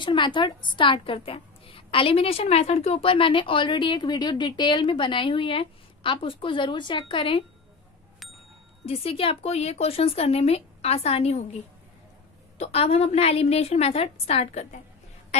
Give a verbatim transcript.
Method start करते हैं। Elimination method के ऊपर मैंने ऑलरेडी एक वीडियो डिटेल में बनाई हुई है, आप उसको जरूर चेक करें, जिससे कि आपको ये क्वेश्चंस करने में आसानी होगी। तो अब हम अपना एलिमिनेशन मेथड स्टार्ट करते हैं।